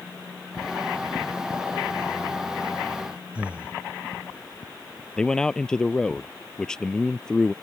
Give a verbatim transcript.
They went out into the road, which the moon threw